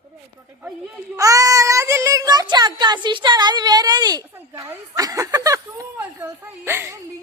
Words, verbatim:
అది లింగం చక్క సిస్టర్, అది వేరేది.